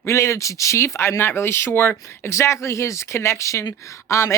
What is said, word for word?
related to Chief. I'm not really sure exactly his connection. Um,